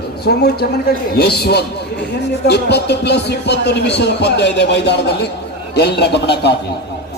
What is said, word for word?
ಯಶವಂತ್ ಇಪ್ಪತ್ತು ಪ್ಲಸ್ ಇಪ್ಪತ್ತು ನಿಮಿಷದ ಪಂದ್ಯ ಇದೆ ಮೈದಾನದಲ್ಲಿ. ಎಲ್ಲರ ಗಮನಕ್ಕಾಗಿ